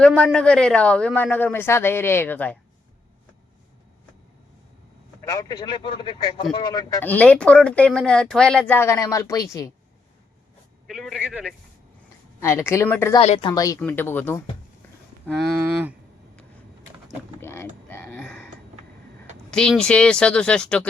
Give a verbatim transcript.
विमाननगर आहे राव, विमाननगर मध्ये साधा एरिया आहे का काय? लय पुरवडते म्हण, ठेवायला जागा नाही मला पैसे. किलोमीटर किती झाले? आयला किलोमीटर झाले, थांबा एक मिनिट बघू तू. तीनशे सदुसष्ट